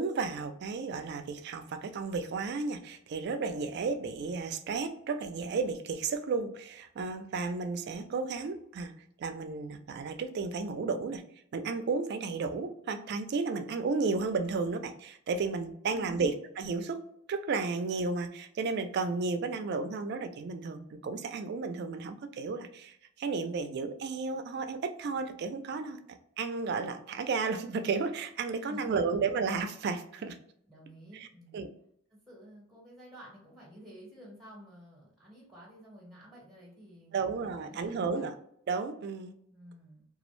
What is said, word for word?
vào cái, gọi là, việc học và cái công việc quá nha, thì rất là dễ bị, à, stress, rất là dễ bị kiệt sức luôn. Ờ, và mình sẽ cố gắng, à, là mình, gọi là, trước tiên phải ngủ đủ nè, mình ăn uống phải đầy đủ, hoặc thậm chí là mình ăn uống nhiều hơn bình thường nữa bạn. Tại vì mình đang làm việc rất là hiệu suất, rất là nhiều mà, cho nên mình cần nhiều cái năng lượng hơn, đó là chuyện bình thường. Mình cũng sẽ ăn uống bình thường, mình hổng có, kiểu là, khái niệm về giữ eo, thôi ăn ít thôi, kiểu, hông có đâu, tại ăn, gọi là, thả ga luôn, mà, kiểu, ăn để có năng lượng để mà làm bạn. Đồng ý, ừm. Ừm. Thật sự có cái giai đoạn thì cũng phải như thế chứ làm sao mà ăn ít quá thì xong rồi ngã bệnh ra đấy thì Đúng rồi, ảnh cũng hưởng à. đúng, ừm. Ừm.